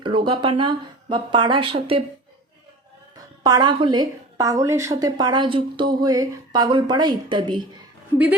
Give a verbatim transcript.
রোগাপানা বা পাড়ার সাথে পাড়া হলে পাগলের সাথে পাড়া যুক্ত হয়ে পাগলপাড়া ইত্যাদি।